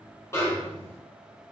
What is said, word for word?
(no speech)